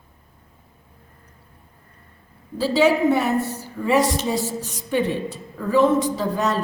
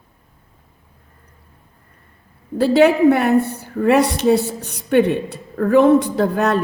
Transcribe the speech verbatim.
The dead man's restless spirit roamed the valley.